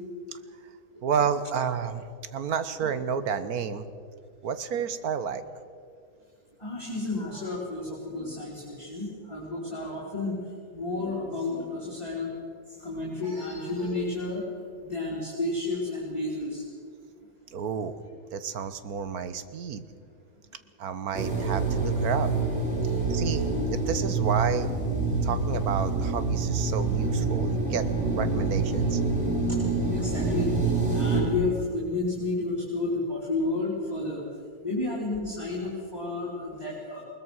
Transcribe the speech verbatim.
Well, um, I'm not sure I know that name. What's her style like? Uh, she's a master of philosophical science fiction. Her books are often more about uh, societal commentary and human nature than spaceships and lasers. Oh, that sounds more my speed. I might have to look her up. See, this is why talking about hobbies is so useful. You get recommendations. Exactly. And you've convinced me to explore the pottery world further. Maybe I'll even sign up for that uh,